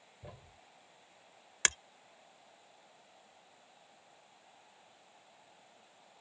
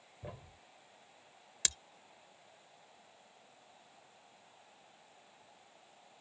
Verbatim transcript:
(no speech)